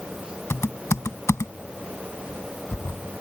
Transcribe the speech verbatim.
(no speech)